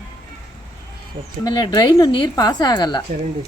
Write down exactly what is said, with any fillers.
ಆಮೇಲೆ ಡ್ರೈನು ನೀರು ಪಾಸ್ ಆಗಲ್ಲ ಚರಂಡಿ